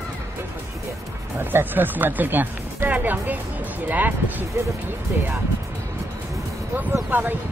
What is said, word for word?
有什么区别？我再测试一下这根。这两根系起来，起这个皮嘴啊，脖子挂到一